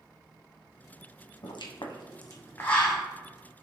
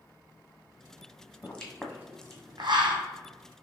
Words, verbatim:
(no speech)